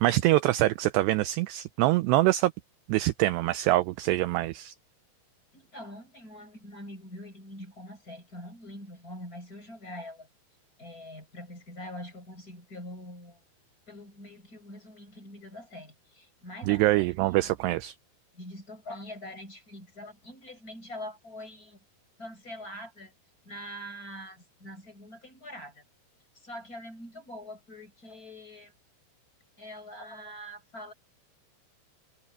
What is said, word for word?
Mas tem outra série que você tá vendo assim? Que se- não, não dessa, desse tema, mas se é algo que seja mais. Então, ontem um, ami- um amigo meu, ele me indicou uma série que eu não lembro o nome, mas se eu jogar ela é, para pesquisar, eu acho que eu consigo pelo, pelo meio que o resuminho que ele me deu da série. Mas é uma Diga aí, vamos ver se série eu conheço. de distopia da Netflix. Ela, infelizmente, ela foi cancelada na, na segunda temporada. Só que ela é muito boa porque ela fala